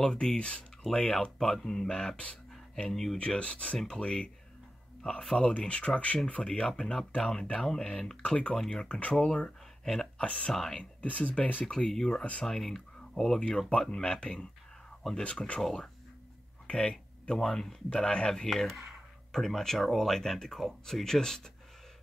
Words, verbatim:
of these layout button maps, and you just simply uh, follow the instruction for the up and up, down and down, and click on your controller and assign. This is basically you're assigning all of your button mapping on this controller. Okay, the one that I have here pretty much are all identical. So you just